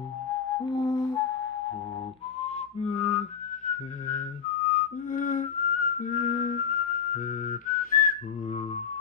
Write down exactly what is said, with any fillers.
(no speech)